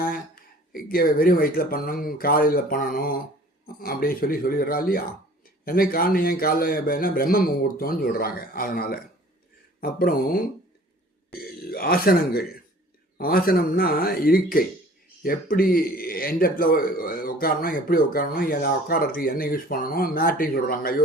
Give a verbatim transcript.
வெறும் வயிற்றில் பண்ணணும், காலையில் பண்ணணும் அப்படின்னு சொல்லி சொல்லிடுறா இல்லையா. என்ன காரணம், ஏன் காலையில் என்ன பிரம்ம முகூர்த்தம்னு சொல்கிறாங்க. அதனால் அப்புறம் ஆசனங்கள், ஆசனம்னா இருக்கை, எப்படி எந்த இடத்துல உட்காரணும், எப்படி உட்காரணும், எதை உட்காரத்துக்கு என்ன யூஸ் பண்ணணும், மேட்டுன்னு சொல்கிறாங்க.